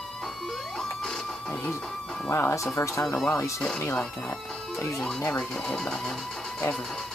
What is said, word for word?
And he's, wow, that's the first time in a while he's hit me like that. I usually never get hit by him, ever.